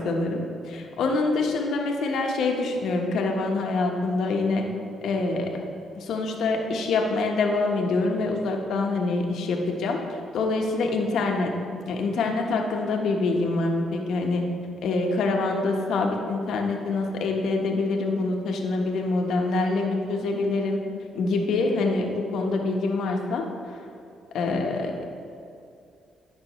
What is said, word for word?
sanırım. Onun dışında mesela şey düşünüyorum karavan hayatında yine e, sonuçta iş yapmaya devam ediyorum ve uzaktan hani iş yapacağım. Dolayısıyla internet. Yani internet hakkında bir bilgim var mı peki? Hani e, karavanda sabit interneti nasıl elde edebilirim? Bunu taşınabilir modemlerle mi çözebilirim gibi hani bu konuda bilgim varsa e,